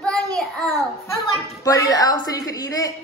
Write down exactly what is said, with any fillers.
Butter elf. Butter elf so you could eat it?